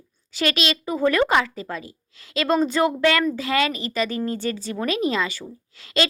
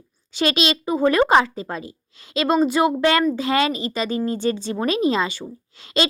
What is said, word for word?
সেটি একটু হলেও কাটতে পারি এবং যোগব্যায়াম, ধ্যান ইত্যাদি নিজের জীবনে নিয়ে আসুন। এটি